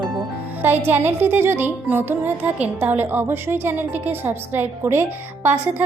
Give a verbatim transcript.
করব। তাই চ্যানেলটিতে যদি নতুন হয়ে থাকেন তাহলে অবশ্যই চ্যানেলটিকে সাবস্ক্রাইব করে পাশে